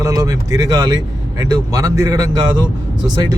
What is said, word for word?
లలో మేము తిరగాలి. అండ్ మనం తిరగడం కాదు, సొసైటీ